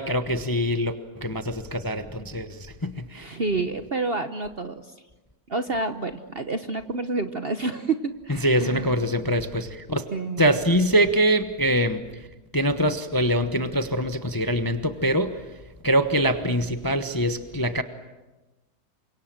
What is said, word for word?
creo que sí, lo que más hace es cazar, entonces. Sí, pero ah, no todos. O sea, bueno, es una conversación para eso. Sí, es una conversación para después. O Sí. sea, sí sé que eh, tiene otras, o el león tiene otras formas de conseguir alimento, pero creo que la principal sí es la